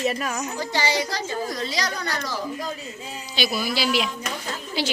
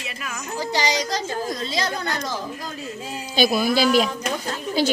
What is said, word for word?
Ê, của con trên bia.